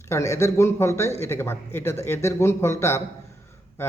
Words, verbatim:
কারণ এদের গুণফলটাই এটাকে ভাগ এটা এদের গুণফলটার